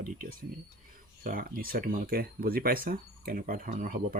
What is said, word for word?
দ্বিতীয় শ্ৰেণীৰ নিশ্চয় তোমালোকে বুজি পাইছা কেনেকুৱা ধৰণৰ হ'ব পাৰে